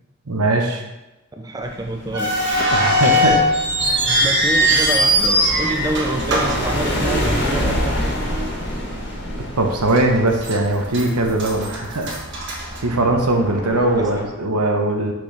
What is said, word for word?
ماشي. الحاكم الظالم. بس ايه إجابة واحدة، قول لي الدولة الأوروبية استعمرت معظم دول أفريقيا. طب ثواني بس، يعني هو في كذا دولة. في فرنسا وانجلترا و... بس و... وال...